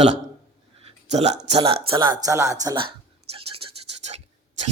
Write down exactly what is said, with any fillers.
चला चला चला चला चला चला चल चल चल चल चल